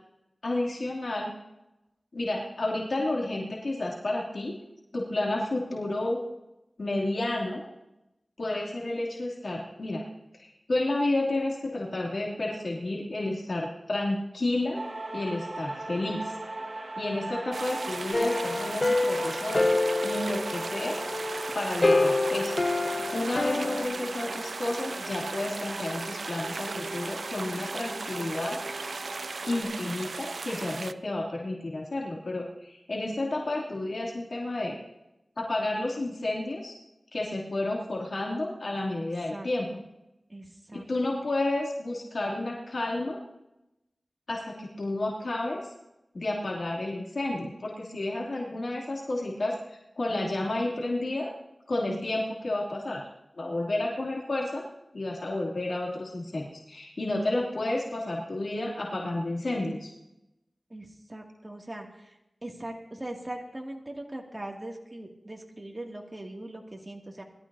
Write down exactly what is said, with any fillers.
Adicional, mira, ahorita lo urgente quizás para ti, tu plan a futuro mediano puede ser el hecho de estar, mira, tú en la vida tienes que tratar de perseguir el estar tranquila y el estar feliz. Y en esta etapa de tu vida estás en ese proceso de lo que sea para lograr eso. Una vez logres esas dos cosas, ya puedes pensar en tus planes a futuro con una tranquilidad infinita que ya se te va a permitir hacerlo. Pero en esta etapa de tu vida es un tema de apagar los incendios que se fueron forjando a la medida del tiempo. Exacto, Y tú exacto. no puedes buscar una calma hasta que tú no acabes de apagar el incendio, porque si dejas alguna de esas cositas con la llama ahí prendida, con el tiempo, ¿qué va a pasar? Va a volver a coger fuerza y vas a volver a otros incendios. Y no te la puedes pasar tu vida apagando incendios. Exacto, o sea, exact, o sea, exactamente lo que acabas de escri- describir es lo que vivo y lo que siento. O sea,